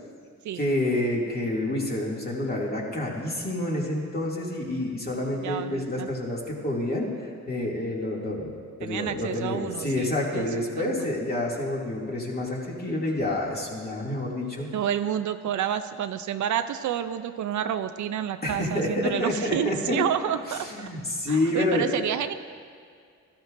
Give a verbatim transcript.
Sì. que, que uy, se- un celular era carísimo en ese entonces y, y Ya solamente pues las ahorita personas que podían eh, eh, lo, lo, pues, tenían lo, lo acceso a tenían. uno, Sí, sí, exacto. Y es súper después eh, cool. ya se volvió un precio más asequible y ya eso, ya mejor dicho. Todo el mundo cobraba, cuando estén baratos, todo el mundo con una robotina en la casa haciéndole el oficio. Sí, Uy, pero pero sería genial